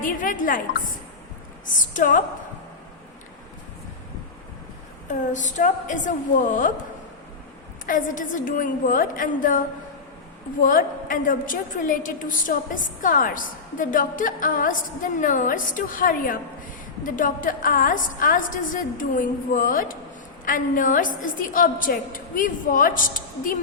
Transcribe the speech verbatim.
the red lights. Stop. Uh, stop is a verb, as it is a doing word, and the word and the object related to stop is cars. The doctor asked the nurse to hurry up. The doctor asked, asked is a doing word, and nurse is the object. We watched the